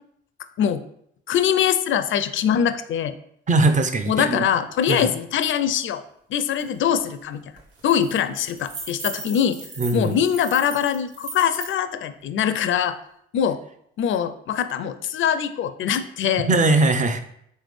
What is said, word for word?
もう国名すら最初決まんなくて、確かにもうだからとりあえずイタリアにしよう。でそれでどうするかみたいな、どういうプランにするかってした時に、うん、もうみんなバラバラにここはあそことかってなるから、もうもう分かった、もうツアーで行こうってなって、はいはいはい、